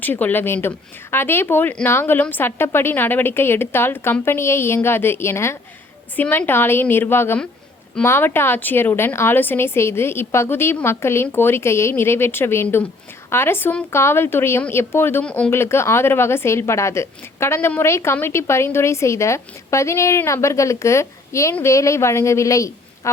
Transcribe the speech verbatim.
கொள்ள வேண்டும். அதேபோல் நாங்களும் சட்டப்படி நடவடிக்கை எடுத்தால் கம்பெனியே இயங்காது என சிமெண்ட் ஆலையின் நிர்வாகம் மாவட்ட ஆட்சியருடன் ஆலோசனை செய்து இப்பகுதி மக்களின் கோரிக்கையை நிறைவேற்ற வேண்டும். அரசும் காவல்துறையும் எப்பொழுதும் உங்களுக்கு ஆதரவாக செயல்படாது. கடந்த முறை கமிட்டி பரிந்துரை செய்த பதினேழு நபர்களுக்கு ஏன் வேலை வழங்கவில்லை?